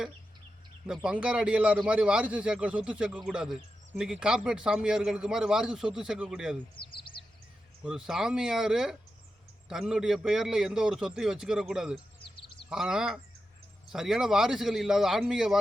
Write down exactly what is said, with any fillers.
இந்த பங்கார அடிகளார் மாதிரி வாரிசு சேர்க்க சொத்து சேர்க்கக்கூடாது. இன்றைக்கி கார்பரேட் சாமியார்களுக்கு மாதிரி வாரிசு சொத்து சேர்க்கக்கூடாது. ஒரு சாமியார் தன்னுடைய பெயரில் எந்த ஒரு சொத்தையும் வச்சுக்கிறக்கூடாது. ஆனால் சரியான வாரிசுகள் இல்லாத ஆன்மீக